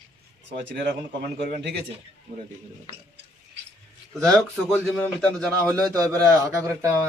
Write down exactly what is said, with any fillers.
সবাই চিনে রাখুন, কমেন্ট করবেন, ঠিক আছে। তো যাই হোক, সকল যে বৃত্তান্ত জানা হলো, তো এবারে হালকা করে একটা